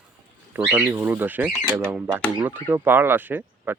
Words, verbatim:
totally হলুদ আসে এবং বাকিগুলোর থেকেও পার্ল আসে, বাট